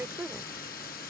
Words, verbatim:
It's good.